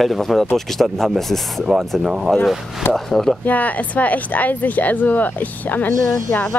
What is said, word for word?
Was wir da durchgestanden haben, es ist Wahnsinn, ne? Also, ja. Ja, oder? Ja, es war echt eisig. Also ich am Ende, ja, war